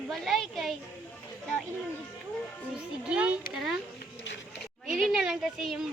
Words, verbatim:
Balay kay lain dito. Sige, tara. Dili na lang kasi yung